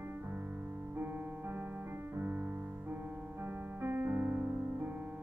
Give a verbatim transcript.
(no speech)